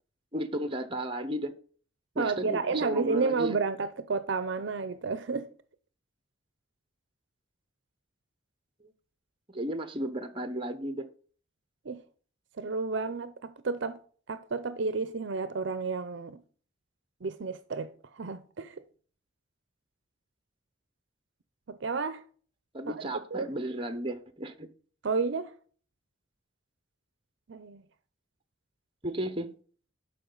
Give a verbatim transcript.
ngitung data lagi deh. Oh, kirain habis ini mau ya. Berangkat ke kota mana gitu. Kayaknya masih beberapa hari lagi deh. Ih, seru banget. Aku tetap aku tetap iri sih ngeliat orang yang bisnis trip. Oke lah. Tapi capek itu beneran deh. Oh iya? Oke, oke.